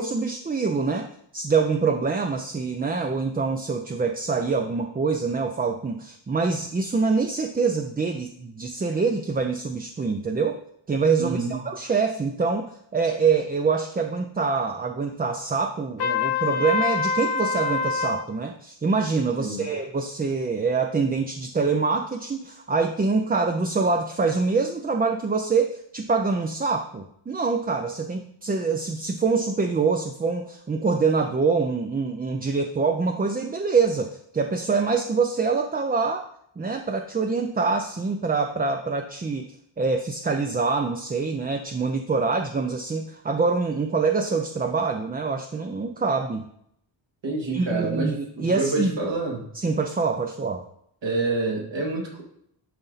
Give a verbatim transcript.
substituí-lo, né? Se der algum problema, se, né? Ou então se eu tiver que sair alguma coisa, né? Eu falo com... Mas isso não é nem certeza dele, de ser ele que vai me substituir, entendeu? Quem vai resolver isso é o meu chefe. Então, é, é, eu acho que aguentar, aguentar sapo, o, o problema é de quem que você aguenta sapo, né? Imagina, você, você é atendente de telemarketing, aí tem um cara do seu lado que faz o mesmo trabalho que você, te pagando um sapo? Não, cara, você tem você, se, se for um superior, se for um, um coordenador, um, um, um diretor, alguma coisa, aí beleza. Porque a pessoa é mais que você, ela tá lá, né, para te orientar, assim, para te... É, fiscalizar, não sei, né, te monitorar, digamos assim. Agora, um, um colega seu de trabalho, né, eu acho que não, não cabe. Entendi, cara. Mas e assim, falando, sim, pode falar, pode falar. É, é muito...